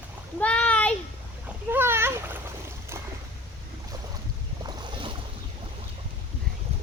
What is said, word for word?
Bye. Bye.